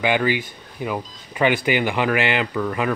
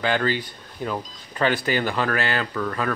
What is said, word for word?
batteries, you know, try to stay in the one hundred amp or one hundred